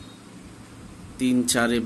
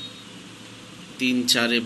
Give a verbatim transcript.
तीन चारे